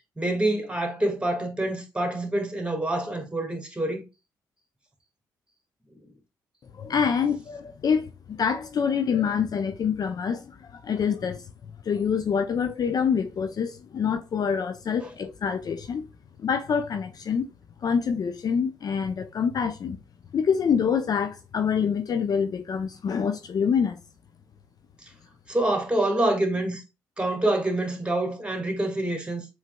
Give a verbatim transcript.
Maybe active participants participants in a vast unfolding story. And if that story demands anything from us, it is this: to use whatever freedom we possess not for uh, self exaltation, but for connection, contribution, and uh, compassion. Because in those acts, our limited will becomes most luminous. So after all the arguments, counter arguments, doubts, and reconciliations,